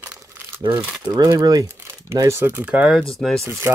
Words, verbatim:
They're, they're really, really nice looking cards. Nice and soft.